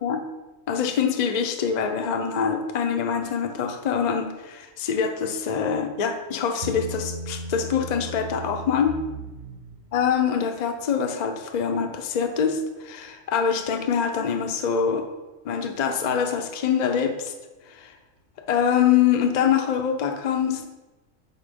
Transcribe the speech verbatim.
Ja. Also ich finde es wie wichtig, weil wir haben halt eine gemeinsame Tochter und sie wird das, äh, ja, ich hoffe, sie liest das, das Buch dann später auch mal ähm, und erfährt so, was halt früher mal passiert ist. Aber ich denke mir halt dann immer so, wenn du das alles als Kind erlebst ähm, und dann nach Europa kommst,